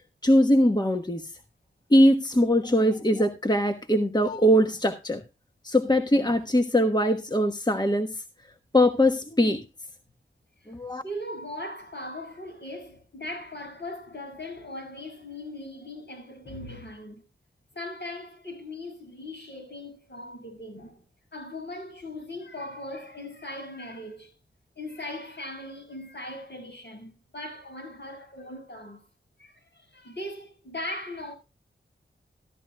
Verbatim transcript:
Choosing boundaries. Each small choice is a crack in the old structure. So patriarchy survives on silence, purpose speaks. You know what's powerful is that purpose doesn't always mean leaving everything behind. Sometimes it means reshaping from within. A woman choosing purpose inside marriage, inside family, inside tradition, but on her own terms. This that no